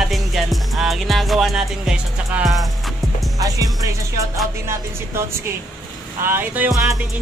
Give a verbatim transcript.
natin dyan, uh, ginagawa natin guys. At saka uh, syempre sa shoutout din natin si Totski. Uh, ito yung ating